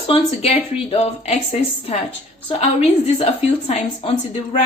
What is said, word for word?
I want to get rid of excess starch, so I'll rinse this a few times until the